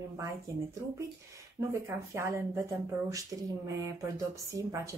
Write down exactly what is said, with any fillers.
mbajtjen e trupit, nuk e kanë fjalën vetëm për ushtrime, për dobësi, pra që